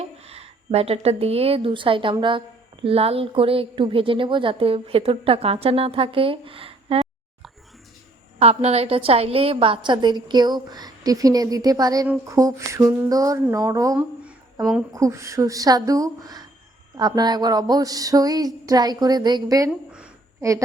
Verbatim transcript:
ব্যাটারটা দিয়ে দু সাইড আমরা লাল করে একটু ভেজে নেব যাতে ভেতরটা কাঁচা না থাকে। হ্যাঁ, আপনারা এটা চাইলে বাচ্চাদেরকেও টিফিনে দিতে পারেন। খুব সুন্দর, নরম এবং খুব সুস্বাদু। আপনারা একবার অবশ্যই ট্রাই করে দেখবেন।